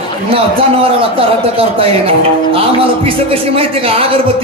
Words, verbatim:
ना जनावराला तराट करता येणार. आम्हाला पिसं कशी माहितीये का, अगरबत्ती